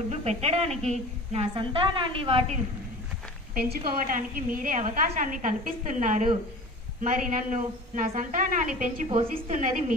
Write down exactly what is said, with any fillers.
గుడ్డు పెట్టడానికి నా సంతానాన్ని వాటి పెంచుకోవటానికి మీరే అవకాశాన్ని కల్పిస్తున్నారు. మరి నన్ను నా సంతానాన్ని పెంచి పోషిస్తున్నది